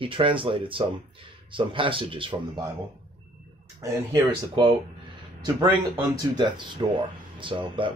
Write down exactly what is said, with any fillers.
he translated some, some passages from the Bible. And here is the quote, "To bring unto death's door." So that